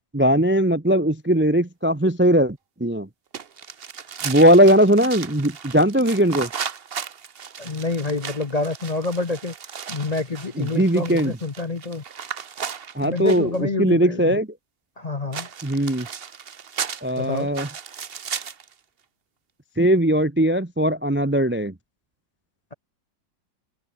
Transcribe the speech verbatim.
गाने मतलब उसकी लिरिक्स काफ़ी सही रहती हैं। वो वाला गाना सुना है? ज जानते हो वीकेंड को? नहीं भाई मतलब गाना सुना होगा बट ऐसे मैं क्योंकि दी इंग्लिश सॉन्ग इतने वीकेंड। सुनता नहीं तो हाँ, बट तो देखूँगा मैं उसकी यूट्यूब पे। लिरिक्स है हाँ, हाँ, हुँ, बताओ। अ, save your tear for another day.